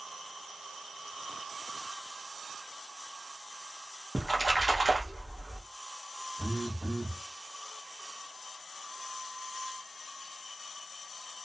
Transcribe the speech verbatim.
Mm-hmm.